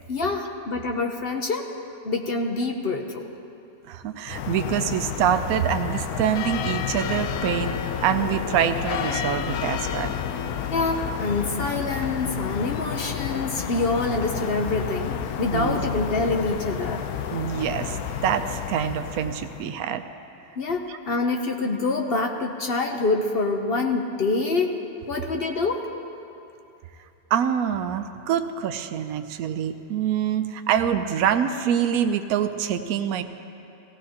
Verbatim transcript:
Yeah, but our friendship became deeper through. Because we started understanding each other pain and we tried to resolve it as well. Yeah, and silence and emotions, we all understood everything without even telling each other. Yes, that's kind of friendship we had. Yeah, and if you could go back to childhood for one day, what would you do? Ah, good question actually. Hmm, I would run freely without checking my